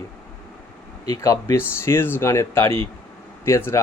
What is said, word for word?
এই কাব্যের শেষ গানের তারিখ তেসরা